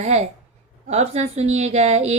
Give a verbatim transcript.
है। ऑप्शन सुनिएगा, ए